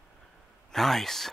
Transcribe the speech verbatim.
Nice.